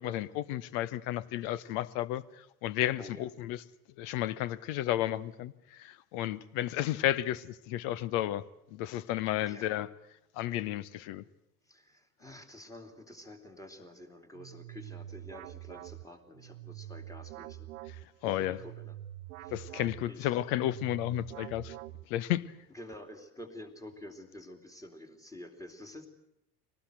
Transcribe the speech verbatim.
was in den Ofen schmeißen kann, nachdem ich alles gemacht habe. Und während es im Ofen ist, schon mal die ganze Küche sauber machen kann. Und wenn das Essen fertig ist, ist die Küche auch schon sauber. Das ist dann immer ein sehr angenehmes Gefühl. Ach, das waren gute Zeiten in Deutschland, als ich noch eine größere Küche hatte. Hier habe ich ein kleines Apartment. Ich habe nur zwei Gasflächen. Oh ja. Das kenne ich gut. Ich habe auch keinen Ofen und auch nur zwei Gasflächen. Genau, ich glaube, hier in Tokio sind wir so ein bisschen reduziert. Wir sind